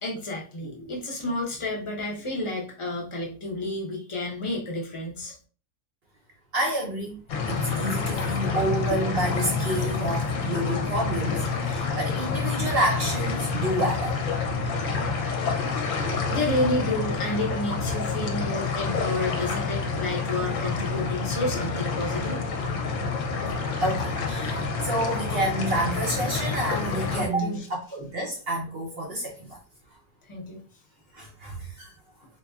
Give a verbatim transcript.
Exactly. It's a small step, but I feel like uh, collectively we can make a difference. I agree. It's easy to feel overwhelmed by the scale of global problems, but individual actions do add up. They really do, and it makes you feel more empowered, doesn't it? Like you are contributing so something positive. Okay, so we can wrap the session and we can upload this and go for the second one. Thank you.